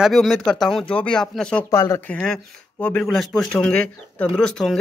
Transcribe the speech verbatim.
मैं भी उम्मीद करता हूँ जो भी आपने शौक पाल रखे हैं वो बिल्कुल हष्ट पुष्ट होंगे, तंदुरुस्त होंगे।